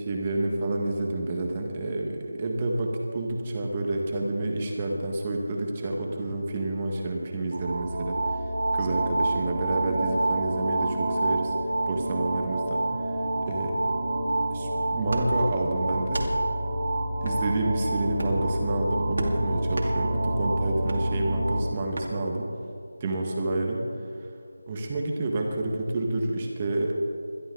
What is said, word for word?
filmlerini falan izledim ben zaten. E, evde vakit buldukça böyle kendimi işlerden soyutladıkça otururum filmimi açarım, film izlerim mesela. Kız arkadaşımla beraber dizi falan izlemeyi de çok severiz boş zamanlarımızda. E, ş- manga aldım ben de. İzlediğim bir serinin mangasını aldım. Onu okumaya çalışıyorum. Attack on Titan'ın şeyin mangası, mangasını aldım. Demon Slayer'ın. Hoşuma gidiyor. Ben karikatürdür, işte